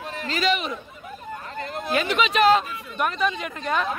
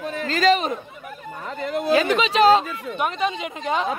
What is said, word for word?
మీదే ఊరు? ఎందుకు వచ్చావు? దొంగతనం చేయడానికి?